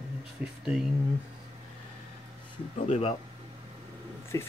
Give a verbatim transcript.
fifteen, probably about